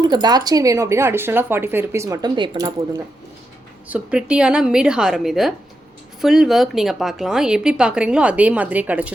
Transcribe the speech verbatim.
உங்களுக்கு back chain வேணும் அப்படின்னா அடிஷ்னலாக ஃபார்ட்டி ஃபைவ் ருபீஸ் மட்டும் பே பண்ணால் போதுங்க. ஸோ ப்ரிட்டியான மிட் ஹாரம் இது. ஃபுல் ஒர்க் நீங்கள் பார்க்கலாம், எப்படி பார்க்குறீங்களோ அதே மாதிரியே கிடச்சிடும்.